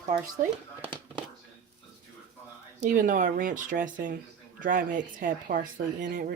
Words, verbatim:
parsley. Even though our ranch dressing dry mix had parsley in it.